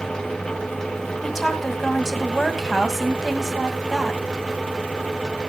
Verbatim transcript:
They talked of going to the workhouse and things like that.